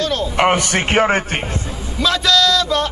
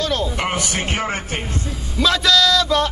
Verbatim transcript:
On security. Mateba.